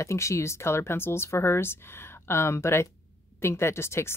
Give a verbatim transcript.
I think she used color pencils for hers, um, but I think that just takes